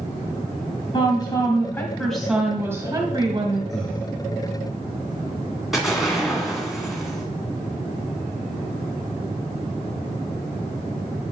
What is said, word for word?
Tom Tom, Hyperson was hungry when...